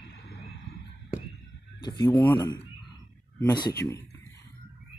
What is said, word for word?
If you want them, message me.